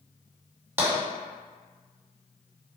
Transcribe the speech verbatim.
(no speech)